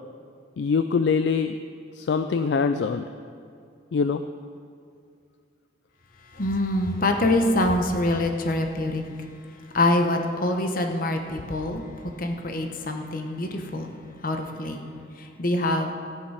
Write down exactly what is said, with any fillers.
Ukulele, something hands on, you know. Mm, pottery sounds really therapeutic. I would always admire people who can create something beautiful out of clay. Do you have